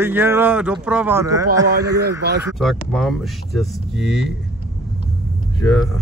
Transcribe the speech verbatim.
Někdo doprava, ne? Tak mám štěstí, že